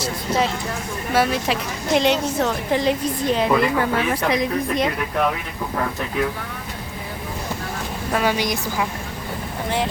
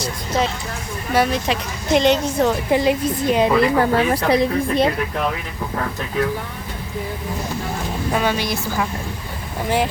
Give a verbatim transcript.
Tak, mamy tak telewizor, telewizjery, mama masz telewizję? Mama mnie nie słucha.